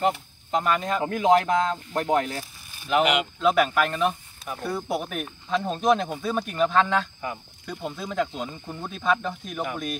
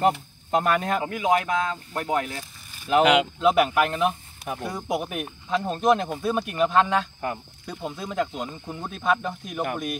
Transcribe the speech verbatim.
ก็ประมาณนี้ครับเขามีรอยมาบ่อยๆเลยเราเราแบ่งปันกันเนาะคือปกติพันธุ์หงจ้วนเนี่ยผมซื้อมากิ่งละพันนะครับคือผมซื้อมาจากสวนคุณวุฒิพัฒน์เนาะที่ลพบุรี